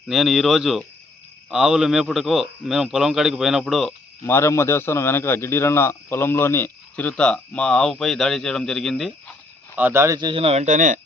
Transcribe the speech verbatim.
నేను ఈరోజు ఆవులు మేపుటకు మేము పొలం కాడికి పోయినప్పుడు మారమ్మ దేవస్థానం వెనక గిడ్డిరన్న పొలంలోని చిరుత మా ఆవుపై దాడి చేయడం జరిగింది. ఆ దాడి చేసిన వెంటనే